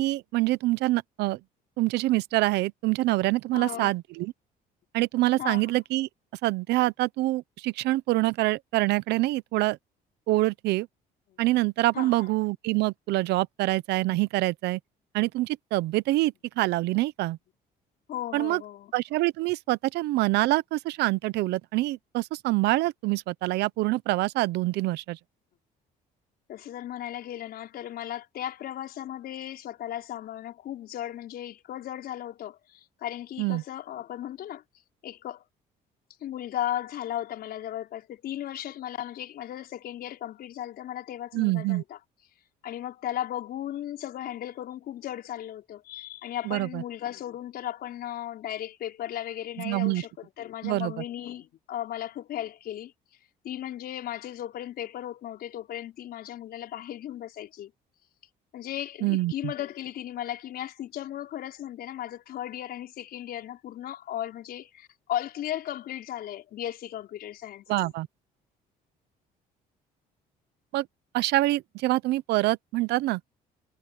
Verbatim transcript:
की म्हणजे तुमच्या न अ, तुमचे जे मिस्टर आहेत, तुमच्या नवऱ्याने तुम्हाला हो. साथ दिली आणि तुम्हाला हां. सांगितलं, की सध्या आता तू शिक्षण पूर्ण कर करण्याकडे नाही थोडा ओढ ठेव आणि नंतर आपण हां, हां. बघू, की मग तुला जॉब करायचा आहे, नाही करायचा आहे आणि तुमची तब्येतही इतकी खालावली, नाही का? हो, पण हो, मग हो. अशा वेळी तुम्ही स्वतःच्या मनाला कसं शांत ठेवलत आणि कसं सांभाळलात तुम्ही स्वतःला या पूर्ण प्रवासात दोन तीन वर्षाच्या? तसं जर म्हणायला गेलं ना, तर मला त्या प्रवासामध्ये स्वतःला सांभाळणं खूप जड म्हणजे इतकं जड झालं होतं. कारण की हं. कसं अ, आपण म्हणतो ना, एक मुलगा झाला होता मला जवळपास ते तीन वर्षात मला म्हणजे एक माझं सेकंड इयर कंप्लीट झालं होतं, मला तेव्हाच हं, मुलगा झाला हं. होता. आणि मग त्याला बघून सगळं हँडल करून खूप जड चाललं होतं. आणि आपण बरोबर. मुलगा सोडून तर आपण डायरेक्ट पेपरला वगैरे नाही जाऊ जाऊ नाही शकत. शकत. तर माझ्या बरोबर. मम्मीनी अ, मला खूप हेल्प केली. ती म्हणजे माझे जोपर्यंत पेपर होत नव्हते, तोपर्यंत ती माझ्या मुलाला बाहेर घेऊन बसायची. म्हणजे हं. इतकी मदत केली तिने मला, की मी आज तिच्यामुळं खरंच म्हणते ना, माझं थर्ड इयर आणि सेकंड इयर ना पूर्ण ऑल म्हणजे ऑल क्लिअर कंप्लीट झालंय बी-एससी कॉम्प्युटर वाह! सायन्सचं. वाह! मग अशा वेळी जेव्हा तुम्ही परत म्हणतात ना,